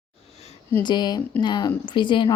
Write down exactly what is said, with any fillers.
যে ফ্রিজে